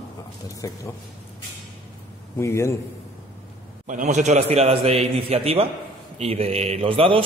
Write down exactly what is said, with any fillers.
Ah, perfecto. Muy bien. Bueno, hemos hecho las tiradas de iniciativa y de los dados.